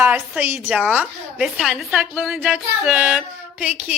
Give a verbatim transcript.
Sayacağım ve sen de saklanacaksın. Tamam. Peki.